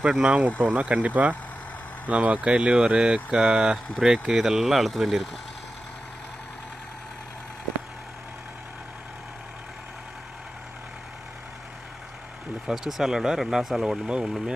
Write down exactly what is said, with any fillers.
Speed நாம் விட்டோம்னா கண்டிப்பாக நம்ம கை லிவரு க பிரேக்கு இதெல்லாம் அழுத்த வேண்டியிருக்கும். இந்த ஃபஸ்ட்டு சாலோட ரெண்டாவது சாலை ஓடும்போது ஒன்றுமே